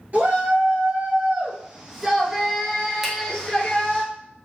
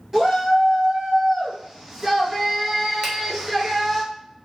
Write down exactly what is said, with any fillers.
(no speech)